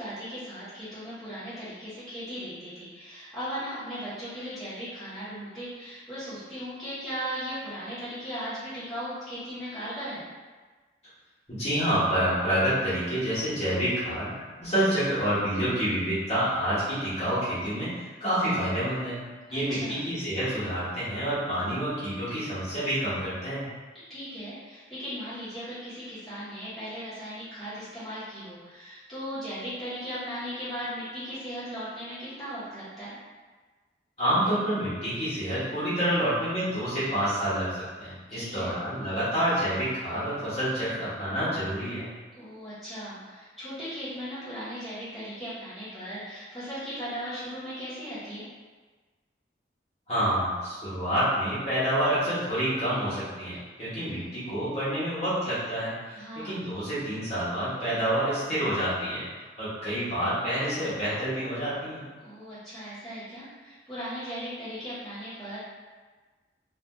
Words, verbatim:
दादी के साथ खेतों में पुराने तरीके से खेती देखती थी। अब है ना अपने बच्चों के लिए जैविक खाना ढूंढते हुए सोचती हूँ कि क्या ये पुराने तरीके आज भी टिकाऊ खेती में कारगर हैं? जी हाँ, परंपरागत तरीके जैसे जैविक खाद, फसल चक्र और बीजों की विविधता आज की टिकाऊ खेती में काफी फायदेमंद है। ये अच्छा, मिट्टी की सेहत सुधारते हैं और पानी व कीटों की समस्या भी कम करते हैं। ठीक है। लेकिन मान लीजिए अगर किसी किसान ने पहले रासायनिक खाद इस्तेमाल की हो, तो जैविक तरीके अपनाने के बाद मिट्टी की सेहत लौटने में कितना वक्त लगता है? आमतौर पर मिट्टी की सेहत पूरी तरह लौटने में दो से पाँच साल लग सकते हैं। इस ठीक है। दौरान लगातार जैविक खाद और फसल चक्र अपनाना जरूरी है। ओह अच्छा। छोटे खेत में ना पुराने जैविक तरीके अपनाने पर फसल की पैदावार शुरू में कैसी रहती है? हाँ, शुरुआत में पैदावार अक्सर थोड़ी कम हो सकती है क्योंकि मिट्टी को बढ़ने में वक्त लगता है। हाँ। लेकिन दो से तीन साल बाद पैदावार स्थिर हो जाती है और कई बार पहले से बेहतर भी हो जाती है। ओह! अच्छा ऐसा है क्या? पुराने जैविक तरीके अपनाने पर